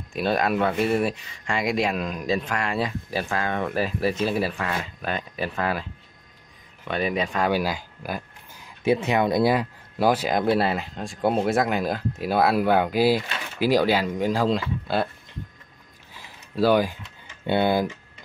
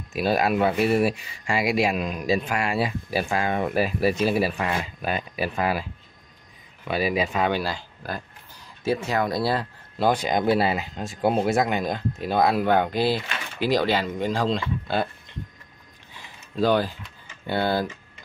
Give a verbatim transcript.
thì nó ăn vào cái hai cái đèn đèn pha nhé, đèn pha đây đây chính là cái đèn pha này. Đấy, đèn pha này và đèn đèn pha bên này. Đấy, tiếp theo nữa nhá, nó sẽ bên này này nó sẽ có một cái rắc này nữa thì nó ăn vào cái tín hiệu đèn bên hông này. Đấy, rồi à,